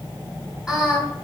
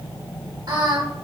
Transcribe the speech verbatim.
Uh,